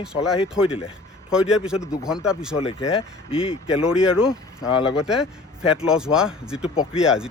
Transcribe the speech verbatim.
চলাই আহি থৈ দিলে থৈ দিয়াৰ পিছত দুঘণ্টা পিছলৈকে ই কেলৰি আৰু লগতে ফেট লছ হোৱা যিটো প্ৰক্ৰিয়া